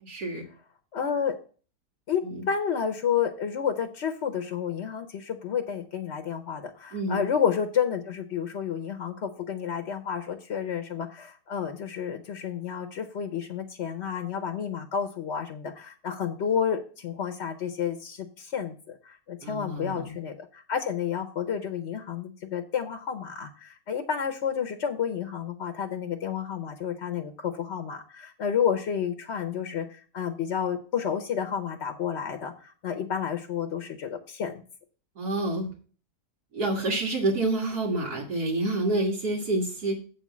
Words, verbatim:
是，呃，一嗯，般来说，如果在支付的时候，银行其实不会带给你来电话的。呃，嗯，如果说真的就是比如说有银行客服跟你来电话说确认什么，呃，就是就是你要支付一笔什么钱啊，你要把密码告诉我啊什么的，那很多情况下这些是骗子，呃千万不要去啊，那个。而且呢，也要核对这个银行的这个电话号码。呃，一般来说就是正规银行的话，它的那个电话号码就是它那个客服号码。那如果是一串就是，呃，比较不熟悉的号码打过来的，那一般来说都是这个骗子。哦，要核实这个电话号码，对，银行的一些信息。